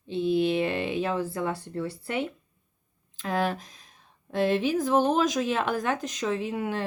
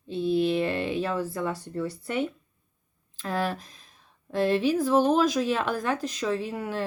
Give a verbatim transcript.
І я ось взяла собі ось цей. Він зволожує, але знаєте що, він